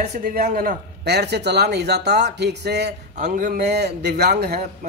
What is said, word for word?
पैर से दिव्यांग है ना, पैर से चला नहीं जाता ठीक से, अंग में दिव्यांग है,